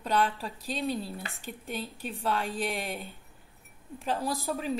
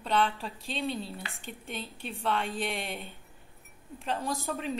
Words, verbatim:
prato aqui, meninas, que tem que vai é para uma sobremesa.